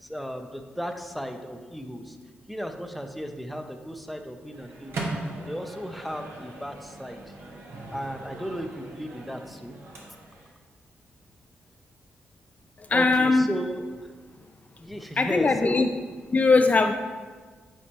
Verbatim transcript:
um, the dark side of egos. In as much as yes, they have the good side of being an ego, they also have a bad side. And I don't know if you believe in that too. Okay, Um, so I think I yes, so believe heroes have.